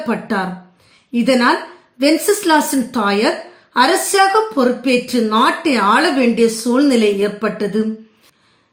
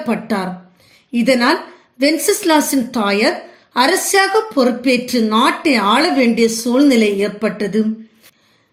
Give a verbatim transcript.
பட்டார். இதனால் வென்சஸ்லாஸின் தாயார் அரசியாக பொறுப்பேற்று நாட்டை ஆள வேண்டிய சூழ்நிலை ஏற்பட்டது.